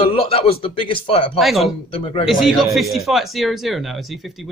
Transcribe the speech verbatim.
a lot. That was the biggest fight apart Hang from on. the McGregor. Is he got fifty yeah, fights zero zero now? Is he fifty wins?